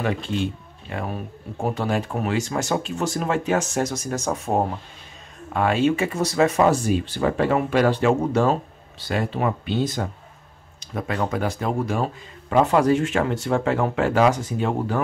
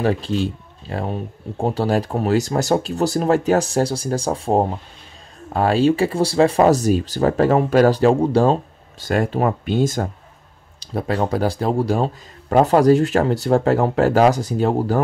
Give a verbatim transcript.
aqui é um, um cotonete como esse, mas só que você não vai ter acesso assim dessa forma. Aí o que é que você vai fazer? Você vai pegar um pedaço de algodão, certo? Uma pinça, vai pegar um pedaço de algodão para fazer justamente. Você vai pegar um pedaço assim de algodão